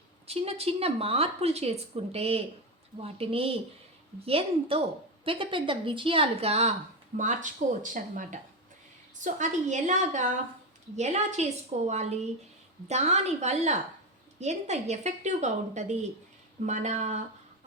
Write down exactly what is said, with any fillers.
చిన్న చిన్న మార్పులు చేసుకుంటే వాటిని ఎంతో పెద్ద పెద్ద విజయాలుగా మార్చుకోవచ్చు అన్నమాట. సో అది ఎలాగా ఎలా చేసుకోవాలి, దానివల్ల ఎంత ఎఫెక్టివ్గా ఉంటుంది, మన